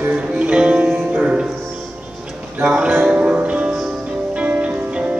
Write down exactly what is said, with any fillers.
Earth, thy words